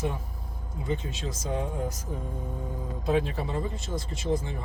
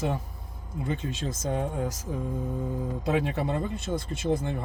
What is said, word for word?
Виключився, передня камера виключилась, включилась навігація.